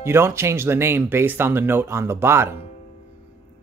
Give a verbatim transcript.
You don't change the name based on the note on the bottom.